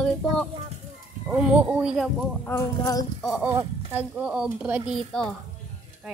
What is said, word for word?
Sabi po, umuwi na po ang mag-o-obra dito.